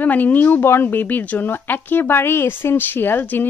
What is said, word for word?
মানে new born বেবির জন্য একেবারে এসেনশিয়াল জিনিস